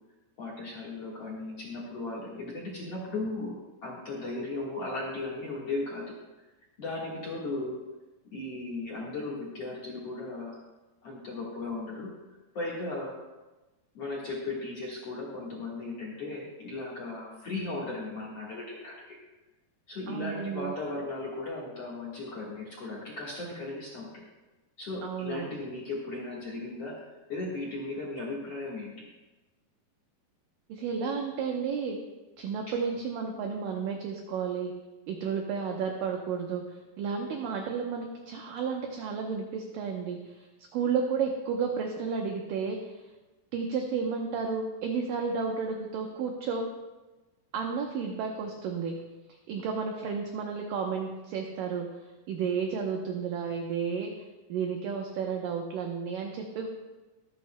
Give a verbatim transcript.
పాఠశాలలో కానీ, చిన్నప్పుడు వాళ్ళు ఎందుకంటే చిన్నప్పుడు అంత ధైర్యము అలాంటివన్నీ ఉండేవి కాదు. దానికి తోడు ఈ అందరూ విద్యార్థులు కూడా అంత గొప్పగా ఉండరు. పైగా మనకు చెప్పే టీచర్స్ కూడా కొంతమంది ఏంటంటే ఇలాగా ఫ్రీగా ఉండరండి మనల్ని అడగటానికి. సో, ఇలాంటి అవునండి. వాతావరణాలు కూడా అంత మంచివి కాదు నేర్చుకోవడానికి. కష్టాన్ని కలిగిస్తా ఉంటాయి. సో, అవునవును. ఇలాంటిది మీకెప్పుడైనా జరిగిందా? లేదా వీటి మీద మీ అభిప్రాయం ఏంటి? ఇది ఎలా అంటే అండి, చిన్నప్పటి నుంచి మన పని మనమే చేసుకోవాలి. ఇతరులపై ఆధారపడకూడదు. ఇలాంటి మాటలు మనకి చాలా అంటే చాలా వినిపిస్తాయండి. స్కూల్‌లో కూడా ఎక్కువగా ప్రశ్నలు అడిగితే టీచర్స్ ఏమంటారు? "ఎన్ని సార్లు డౌట్ అడుగుతావు? కూర్చో" అన్న ఫీడ్‌బ్యాక్ ఒస్తుంది. ఇంకా మన ఫ్రెండ్స్ మనల్ని కామెంట్ చేస్తారు. "ఇదే చదువుతుందిరా, ఇదే దీనికే వస్తాయిరా డౌట్‌లన్నీ" అని చెప్పి